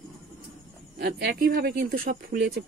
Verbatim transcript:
একইভাবে কিন্তু সব ফুলেছে